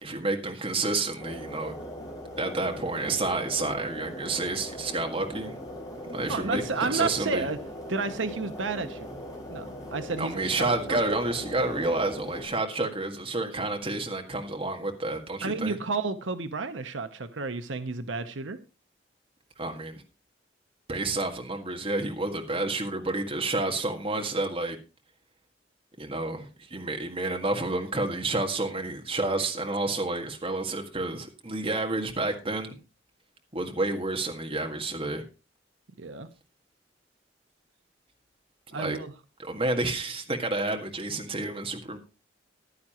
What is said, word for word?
if you make them consistently, you know, at that point, it's not, it's not, you're gonna say he just got lucky. But if no, you make them consistently. I'm not saying, did I say he was bad at shooting? No. I said I mean, shot, gotta, you gotta realize, though, like, shot chucker is a certain connotation that comes along with that, don't you I mean, think? You call Kobe Bryant a shot chucker. Are you saying he's a bad shooter? I mean, based off the numbers, yeah, he was a bad shooter, but he just shot so much that, like, you know, he made he made enough of them because he shot so many shots, and also like it's relative because league average back then was way worse than league average today. Yeah. Like, oh man, they they got an ad with Jason Tatum and Super